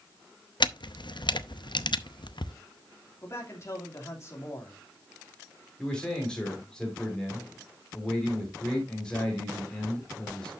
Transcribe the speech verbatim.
Go back and tell them to hunt some more. You were saying, sir, said Ferdinand, awaiting with great anxiety the end of his